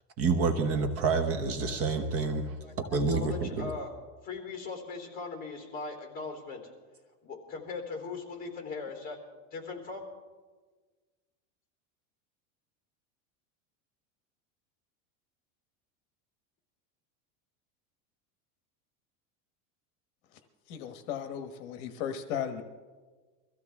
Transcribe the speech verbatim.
You working in the private is the same thing a believer can do. Uh, free resource-based economy is my acknowledgement. W- compared to whose belief in here, is that different from? He gonna start over from when he first started